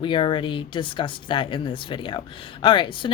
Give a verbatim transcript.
We already discussed that in this video. All right, so now